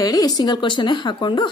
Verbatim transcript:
ಹೇಳಿ ಸಿಂಗಲ್ ಕ್ರೋಶೆನೇ ಹಾಕೊಂಡು